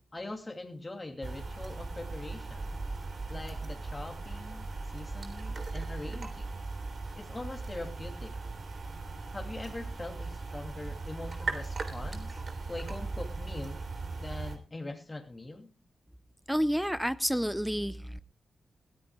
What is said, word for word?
I also enjoy the ritual of preparation, like the chopping, seasoning, and arranging. It's almost therapeutic. Have you ever felt a stronger emotional response to a home cooked meal than a restaurant meal? Oh, yeah, absolutely.